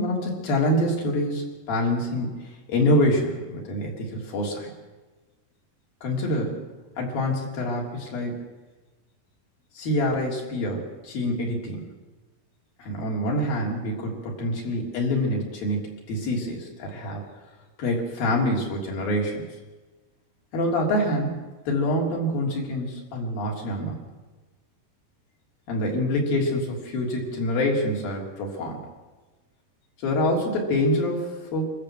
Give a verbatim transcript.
One of the challenges today is balancing innovation with an ethical foresight. Consider advanced therapies like CRISPR gene editing. And on one hand, we could potentially eliminate genetic diseases that have plagued families for generations. And on the other hand, the long term consequences are largely unknown, and the implications of future generations are profound. So, there are also the danger of uh,